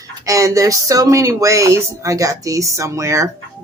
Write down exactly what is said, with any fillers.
And there's so many ways. I got these somewhere.